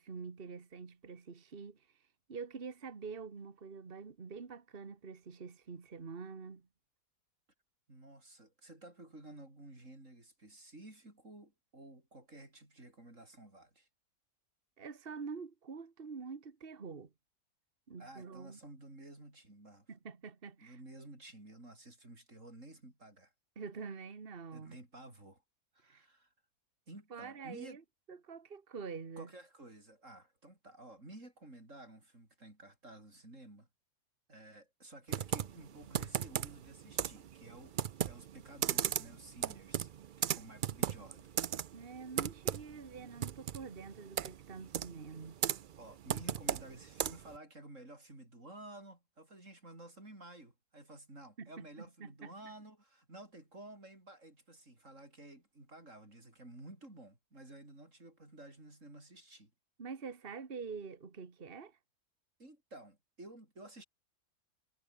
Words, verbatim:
filme interessante para assistir. E eu queria saber alguma coisa bem, bem bacana para assistir esse fim de semana. Nossa, você tá procurando algum gênero específico ou qualquer tipo de recomendação vale? Eu só não curto muito terror. Ah, então nós Então, somos do mesmo time, Bárbara. Do mesmo time. Eu não assisto filmes de terror nem se me pagar. eu também Eu não. tenho pavor. Então, Fora me re- isso, qualquer coisa. qualquer coisa. Ah, então tá. Ó, me recomendaram um filme que tá em cartaz no cinema, é, só que eu fiquei um pouco receoso de assistir, que é, o, é Os Pecadores, né? Os Sinners, que é com o Michael B. Jordan. É, eu não cheguei a ver, não, não tô por dentro do que que tá no cinema. Ó, me recomendaram esse filme, falaram que era o melhor filme do ano. Aí eu falei, gente, mas nós estamos em maio. Aí eu falei assim, não, é o melhor filme do ano, não tem como, é, imba- é tipo assim, falaram que é impagável, dizem que é muito bom, mas eu ainda não tive a oportunidade de ir no cinema assistir. Mas você sabe o que que é? Então, eu, eu assisti